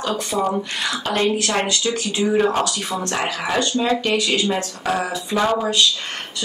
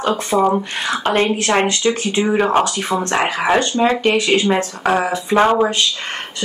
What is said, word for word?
ook van. Alleen die zijn een stukje duurder als die van het eigen huismerk. Deze is met uh, flowers.